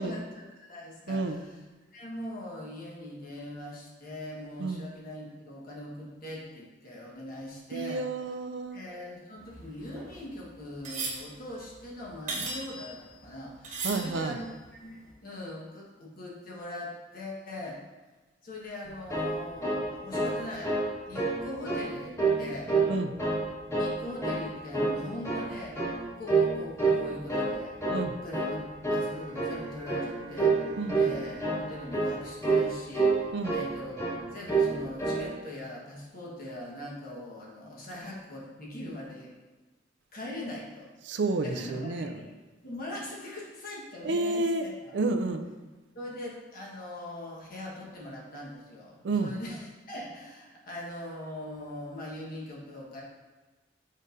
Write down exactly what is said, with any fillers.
だっうん。たじゃないですか。うん。で、もう家に電話して、申しうん。訳ないんだけど、お金送ってって言ってお願いしいやて、ー。で、その時に郵便局を通してのマネーオーダーだったかな。それであの、はいはい。うん、送送ってもらって、それであの、申し訳ない。日光ホテルへ行って、うん。日光ホテル行ってあの日本語で、こうこうこうこうこういうことで、うん。お金が、あ、それそれ取られちゃって、うん。で、ホテルも予約してるし、うん。えっと、全部そのチケットやパスポートやなんかをあの再発行できるまで帰れないと。そうでだから、すよね。泊まらせてくださいってお願いしええて、うんうん。それで、あの部屋を取ってもらったんですよ。うん。それであのまあ、郵便局をか